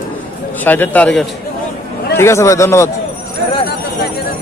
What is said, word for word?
ষাটের টার্গেট। ঠিক আছে ভাই, ধন্যবাদ।